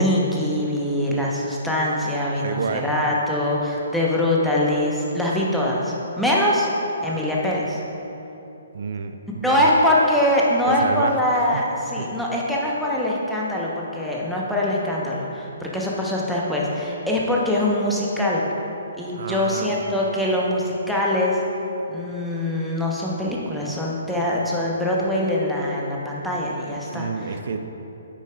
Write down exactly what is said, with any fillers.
Nikki, vi La Sustancia, vi Qué bueno. Nosferatu, The Brutalist, las vi todas, menos Emilia Pérez. Mm, No es bueno, porque, no es esa es por buena. la, sí, no, es que no es por el escándalo, porque no es por el escándalo, porque eso pasó hasta después, es porque es un musical y yo Ah, siento que los musicales mm, no son películas, son teatro, son Broadway en la, en la pantalla y ya está. mm, es que